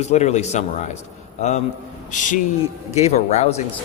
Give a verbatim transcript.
was literally summarized. Um, she gave a rousing